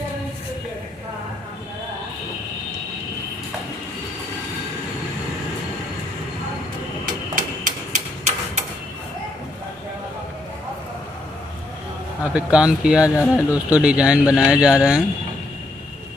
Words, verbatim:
यहाँ पे काम किया जा रहा है दोस्तों, डिजाइन बनाए जा रहे हैं।